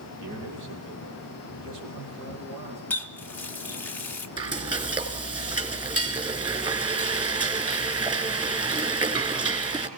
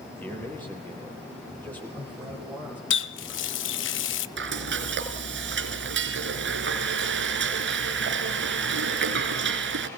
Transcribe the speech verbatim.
Here it is. Just look for a while.